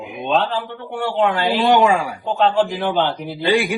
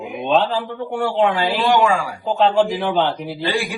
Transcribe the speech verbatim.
ৰোৱা কামটোতো কোনো কৰা নাই, কৰা নাই ককাকৰ দিনৰ বাঁহখিনি দিয়ে।